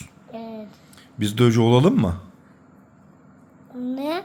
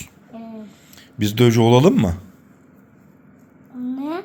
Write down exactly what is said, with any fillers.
Evet. Biz de hoca olalım mı? Ne?